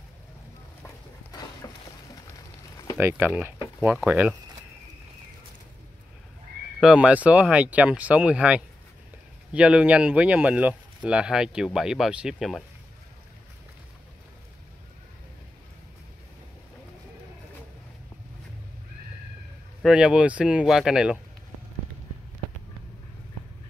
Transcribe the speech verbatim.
Đây cành này quá khỏe luôn. Rồi mã số hai trăm sáu mươi hai, giao lưu nhanh với nhà mình luôn là hai triệu bảy bao ship nhà mình. Rồi nhà vườn xin qua cây này luôn.